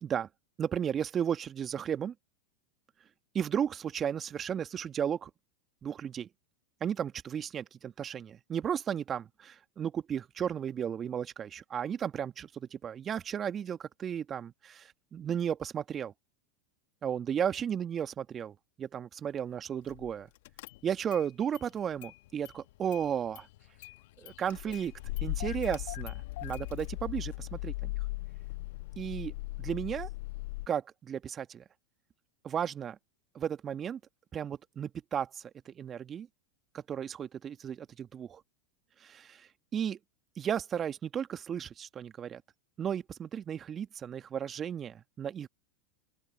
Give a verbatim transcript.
Да. Например, я стою в очереди за хлебом, и вдруг случайно совершенно я слышу диалог двух людей. Они там чё-то выясняют какие-то отношения. Не просто они там: "Ну, купи черного и белого, и молочка еще". А они там прям чё что-то типа: "Я вчера видел, как ты там на нее посмотрел". А он: "Да я вообще не на нее смотрел, я там посмотрел на что-то другое". "Я чё, дура, по-твоему?" И я такой: "О, конфликт, интересно, надо подойти поближе и посмотреть на них". И для меня, как для писателя, важно в этот момент прям вот напитаться этой энергией, которая исходит от эти от этих двух. И я стараюсь не только слышать, что они говорят, но и посмотреть на их лица, на их выражения, на их